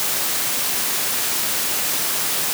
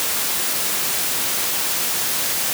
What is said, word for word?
(no speech)